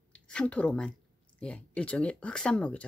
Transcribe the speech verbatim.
상토로만. 예, 일종의 흑산목이죠.